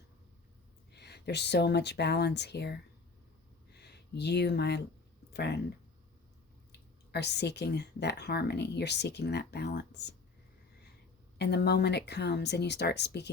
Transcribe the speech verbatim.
There's so much balance here. You, my friend, are seeking that harmony. You're seeking that balance. And the moment it comes and you start speaking